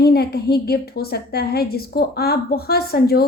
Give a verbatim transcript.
कहीं ना कहीं गिफ्ट हो सकता है जिसको आप बहुत संजो